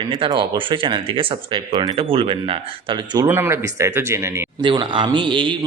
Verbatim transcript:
তারা অবশ্যই চ্যানেলটিকে সাবস্ক্রাইব করে নিতে ভুলবেন না। তাহলে চলুন আমরা বিস্তারিত জেনে নিই। দেখুন, আমি এই